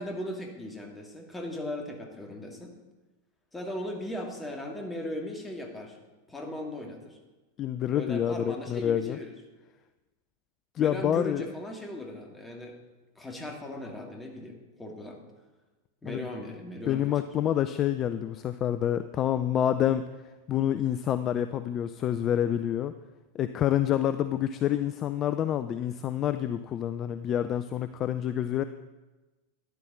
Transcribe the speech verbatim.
de bunu tekleyeceğim desin. Karıncalara tek atıyorum desin. Zaten onu bir yapsa herhalde Meruem'i şey yapar. Parmağında oynatır. İndirir ya direkt şey Meruem'i. Ya Meruem bari görünce falan şey olur herhalde. Yani kaçar falan herhalde, ne bileyim, korkudan. Meruem yani. Meruem benim kaçar. Aklıma da şey geldi bu sefer de. Tamam, madem bunu insanlar yapabiliyor, söz verebiliyor. E karıncalar da bu güçleri insanlardan aldı. İnsanlar gibi kullandı. Hani bir yerden sonra karınca gözüyle